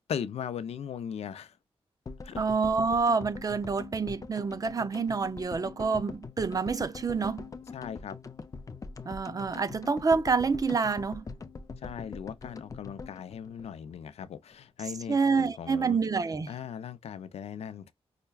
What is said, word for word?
ตื่นมาวันนี้งัวเงีย อ๋อ มันเกินโดสไปนิดหนึ่ง มันก็ทำให้นอนเยอะ แล้วก็ตื่นมาไม่สดชื่นเนาะ ใช่ครับ เออ ๆ อาจจะต้องเพิ่มการเล่นกีฬาเนาะ ใช่ หรือว่าการออกกำลังกายให้ ม หน่อยหนึ่งอะครับผม ให้ใในช่ ส่วนขใอหง ้มันเหนื่อย อา ร่างกายมันจะได้นั่น